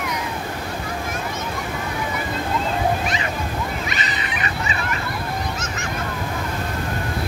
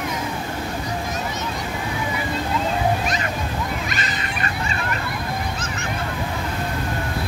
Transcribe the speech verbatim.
(no speech)